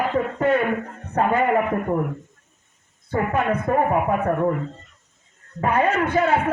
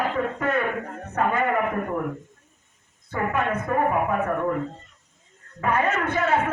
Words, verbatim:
तो तोल सांभाळावा लागतो. तोल सोपा नसतो बापाचा रोल. बाहेर हुशार असला